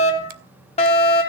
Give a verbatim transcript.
(no speech)